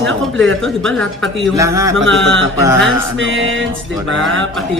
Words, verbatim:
Na kompleto, di ba? Lahat, pati yung lahat, mga pati enhancements, ano, di ba? Pati